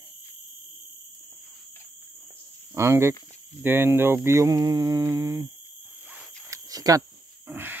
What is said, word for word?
Anggrek Dendrobium sikat.